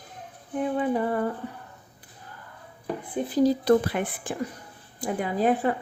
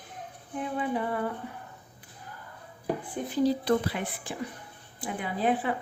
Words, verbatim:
Et voilà, c'est finito presque. La dernière.